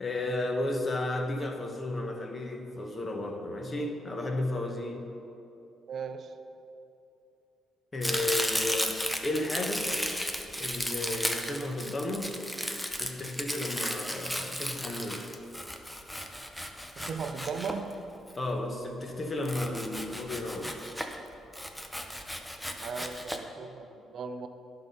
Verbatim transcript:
آه، بص هديك على فزورة، أنا خليك فزورة برضه ماشي، أنا بحب الفوازير. ماشي. آه، إيه الحاجة اللي بتظهر في الضلمة وبتختفي لما تصحى النور؟ اشوفها في الضلمه. اه بس بتختفي لما النور ينور. حاجه اشوفها في الضلمه